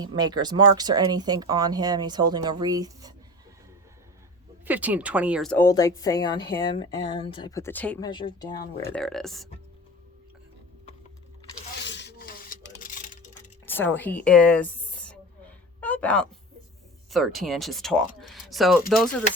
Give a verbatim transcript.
maker's marks or anything on him. He's holding a wreath. fifteen to twenty years old, I'd say, on him. And I put the tape measure down where, there it is. So he is about thirteen inches tall. So those are the